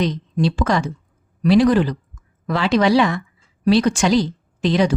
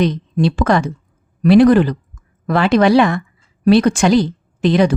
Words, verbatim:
నిప్పు కాదు, మినుగురులు. వాటి వల్ల మీకు చలి తీరదు.